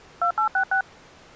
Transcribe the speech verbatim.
(no speech)